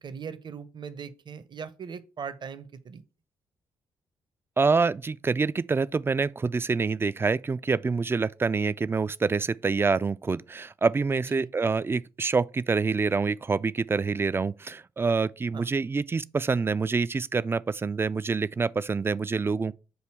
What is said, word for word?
Career के रूप में देखें या फिर एक पार्ट टाइम के तरीके? अ, जी, करियर की तरह तो मैंने खुद इसे नहीं देखा है क्योंकि अभी मुझे लगता नहीं है कि मैं उस तरह से तैयार हूँ खुद। अभी मैं इसे जी। अ, एक शौक की तरह ही ले रहा हूँ, एक हॉबी की तरह ही ले रहा हूँ अ, कि हाँ। मुझे ये चीज़ पसंद है, मुझे ये चीज़ करना पसंद है, मुझे लिखना पसंद है, मुझे लोगों